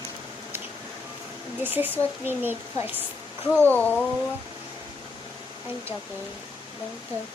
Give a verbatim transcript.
This is what we need for school. I'm joking. Don't, don't